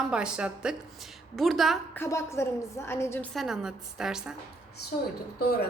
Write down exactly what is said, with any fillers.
başlattık. Burada kabaklarımızı, anneciğim sen anlat istersen. Soyduk, doğradık.